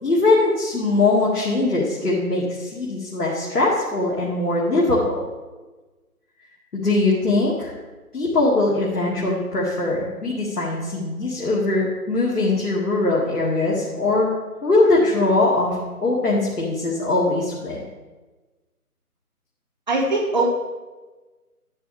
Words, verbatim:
Even small changes could make cities less stressful and more livable. Do you think people will eventually prefer redesigned cities over moving to rural areas, or will the draw of open spaces always win? I think